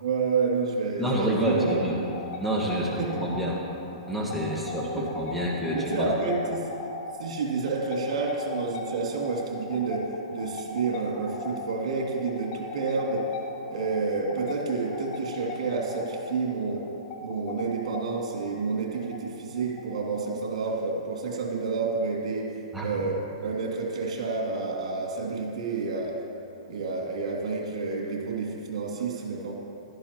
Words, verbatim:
Ouais, non, je vais. Non, je rigole, je rigole. Non, je, je comprends bien. Non, c'est sûr, je comprends bien que tu parles. Si j'ai des êtres chers qui sont dans une situation où est-ce qu'ils viennent de, de subir un, un feu de forêt, qui viennent de tout perdre, euh, peut-être que, peut-être que je serais prêt à sacrifier mon, mon indépendance et mon intégrité physique pour avoir cinq cents dollars, pour cinq cent mille dollars pour aider euh, un être très cher à, à s'abriter et à, et, à, et à vaincre les gros défis financiers, si mettons.